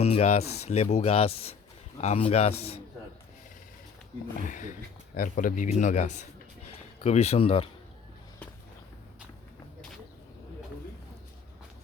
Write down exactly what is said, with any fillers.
বেগুন গাছ, লেবু গাছ, আম গাছ, এরপরে বিভিন্ন গাছ খুবই সুন্দর।